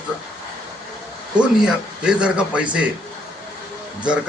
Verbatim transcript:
तो हे जर का पैसे जर